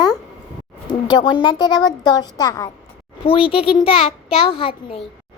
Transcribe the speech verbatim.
জগন্নাথের আবার দশটা হাত, পুরীতে কিন্তু একটাও হাত নেই।